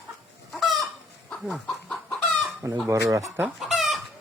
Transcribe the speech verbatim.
অনেক বড় রাস্তা।